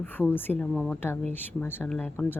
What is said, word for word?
ফুলছিল মোমোটা বেশ মাশাআল্লাহ। এখন